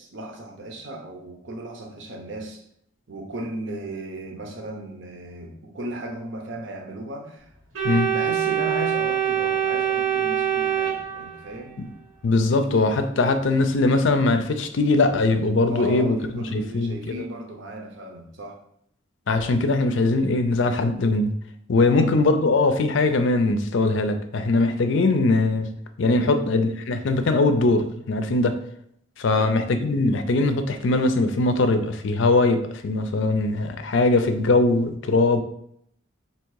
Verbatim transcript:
لحظة هتعيشها أو كل لحظة هتعيشها الناس، وكل مثلًا وكل حاجة هم فاهم هيعملوها، إمم. باحس إن أنا عايز أغطي ده، عايز أغطي للناس كل حاجة، أنت فاهم؟ بالظبط، هو حتى حتى الناس اللي مثلا ما عرفتش تيجي لا يبقوا برضو ايه آه بيبقوا يبقوا شايفين شايفيني كده. برضه معانا فعلًا، صح. عشان كده احنا مش عايزين ايه نزعل حد من. وممكن برضو اه في حاجه كمان نسيت اقولها لك، احنا محتاجين آه، يعني نحط احنا احنا في مكان اول دور احنا عارفين ده. فمحتاجين محتاجين نحط احتمال مثلا يبقى في مطر، يبقى في هواء، يبقى في مثلا حاجه في الجو، تراب.